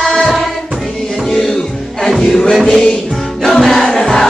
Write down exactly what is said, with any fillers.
Me and you, and you and me, no matter how